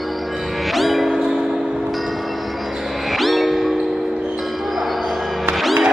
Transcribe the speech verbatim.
(no speech)